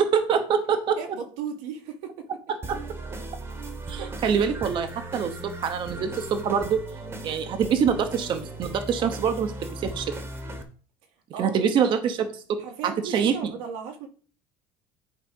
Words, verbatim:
ايه بطوطي. خلي بالك والله حتى لو الصبح، انا لو نزلت الصبح برضو يعني هتلبسي نظاره الشمس، نظاره الشمس برضو مش هتلبسيها في الشتاء، لكن اه هتلبسي نظاره الشمس الصبح عارفاها كل شويه ما هتتشيكي. بطلعهاش من